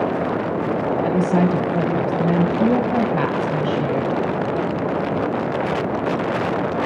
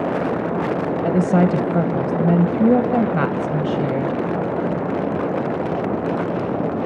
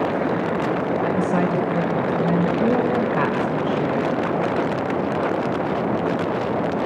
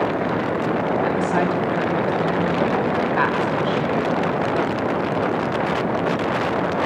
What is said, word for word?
At the sight of Frederick, the men threw up their hats and cheered.